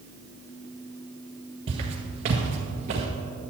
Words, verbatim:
(no speech)